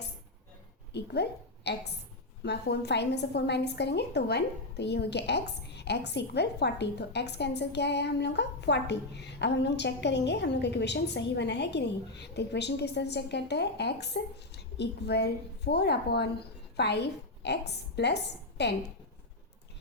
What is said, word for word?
Equal x, four five में से four minus करेंगे तो वन, तो ये हो गया एक्स, एक्स इक्वल फोर्टी, तो एक्स का आंसर क्या है हम लोग का फोर्टी। अब हम लोग चेक करेंगे हम लोग का इक्वेशन सही बना है कि नहीं। तो इक्वेशन किस तरह से चेक करते हैं, x equal four upon five x plus ten,